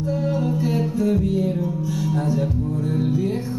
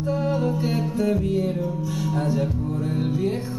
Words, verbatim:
Todo que te vieron allá por el viejo